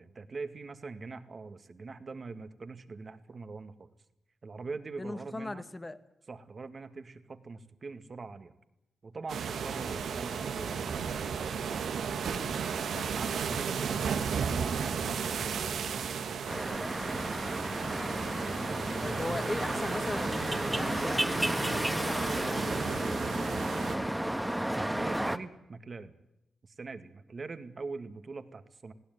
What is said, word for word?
انت هتلاقي فيه مثلا جناح اه بس الجناح ده ما, ما يتقارنش بجناح الفورمولا واحد خالص. العربيات دي بيبقى لانه مش الغرض مصنع منها للسباق. صح، الغرض منها تمشي في خط مستقيم بسرعه عاليه، وطبعا هو ايه احسن مثلا ماكلارين السنه دي؟ ماكلارين اول البطوله بتاعت الصناعه